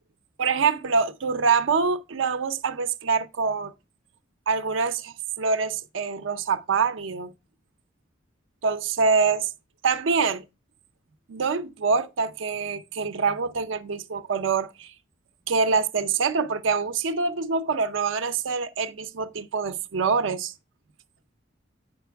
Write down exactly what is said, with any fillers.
Por ejemplo, tu ramo lo vamos a mezclar con algunas flores eh, rosa pálido. Entonces, también no importa que, que el ramo tenga el mismo color que las del centro, porque aún siendo del mismo color no van a ser el mismo tipo de flores.